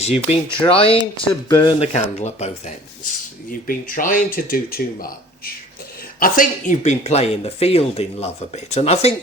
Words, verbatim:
You've been trying to burn the candle at both ends. You've been trying to do too much. I think you've been playing the field in love a bit, and I think